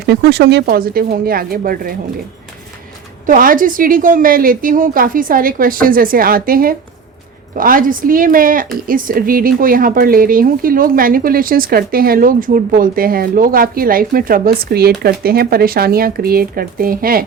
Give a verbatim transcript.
में खुश होंगे, पॉजिटिव होंगे, आगे बढ़ रहे होंगे। तो आज इस रीडिंग को मैं लेती हूँ, काफ़ी सारे क्वेश्चंस ऐसे आते हैं, तो आज इसलिए मैं इस रीडिंग को यहाँ पर ले रही हूँ कि लोग मैनिपुलेशंस करते हैं, लोग झूठ बोलते हैं, लोग आपकी लाइफ में ट्रबल्स क्रिएट करते हैं, परेशानियाँ क्रिएट करते हैं।